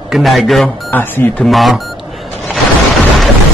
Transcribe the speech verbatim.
Good night, girl. I'll see you tomorrow.